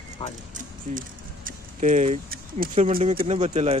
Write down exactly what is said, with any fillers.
हाँ जी। तो मुक्तसर मंडी में कितने बच्चे लाए